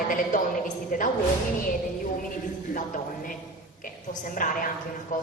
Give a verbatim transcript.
delle donne vestite da uomini e degli uomini vestiti da donne, che può sembrare anche una cosa